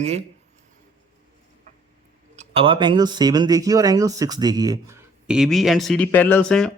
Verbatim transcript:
अब आप angle seven देखिए और एंगल सिक्स देखिए। A B and C D parallels हैं